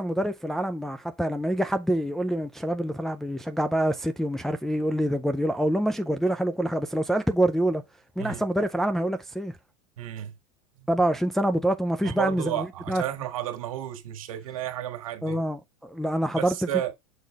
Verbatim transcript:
مدرب في العالم، حتى لما يجي حد يقول لي من الشباب اللي طالع بيشجع بقى السيتي ومش عارف ايه، يقول لي ده جوارديولا، اقول لهم ماشي جوارديولا حلو كل حاجه، بس لو سالت جوارديولا مين احسن مدرب في العالم هيقول لك السير. امم سبعة وعشرين سنه بطولات وما فيش بقى برضه الميزانيات عشان بتاعت. احنا ما حضرناهوش، مش شايفين اي حاجه من الحاجات دي. اه لا انا حضرت بس فيه.